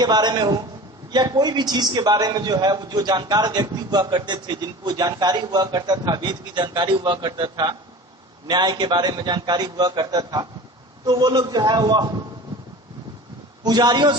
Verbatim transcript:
के बारे में हो या कोई भी चीज के बारे में जो है वो जो जानकार व्यक्ति हुआ करते थे, जिनको जानकारी हुआ करता था, वेद की जानकारी हुआ करता था, न्याय के बारे में जानकारी हुआ करता था, तो वो लोग जो है वह पुजारियों